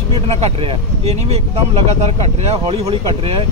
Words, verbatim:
Speed ਨਾਲ ਘਟ ਰਿਹਾ, ਇਹ ਨਹੀਂ ਵੀ ਇੱਕਦਮ ਲਗਾਤਾਰ ਘਟ ਰਿਹਾ, ਹੌਲੀ ਹੌਲੀ ਘਟ ਰਿਹਾ।